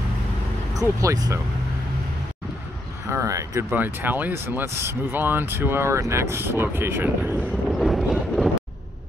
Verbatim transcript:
Cool place though. Alright, goodbye tallies, and let's move on to our next location.